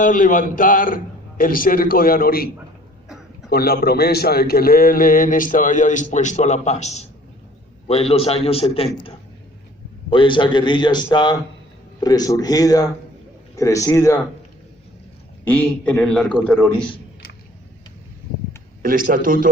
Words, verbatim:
levantar el cerco de Anorí, con la promesa de que el E L N estaba ya dispuesto a la paz. Fue en los años setenta. Hoy esa guerrilla está resurgida, crecida y en el narcoterrorismo. El estatuto